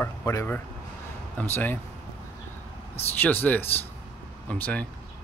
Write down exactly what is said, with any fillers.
whatever I'm saying. It's just this I'm saying.